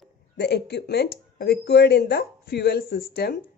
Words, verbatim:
the equipment required in the fuel system